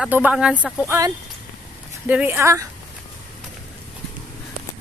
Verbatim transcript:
atubangan sa kuan diri ah